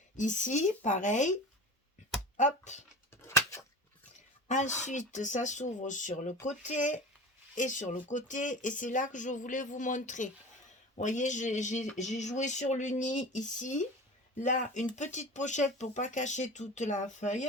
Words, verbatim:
Ici, pareil, hop. Ensuite, ça s'ouvre sur le côté et sur le côté. Et c'est là que je voulais vous montrer. Vous voyez, j'ai joué sur l'uni ici. Là, une petite pochette pour pas cacher toute la feuille.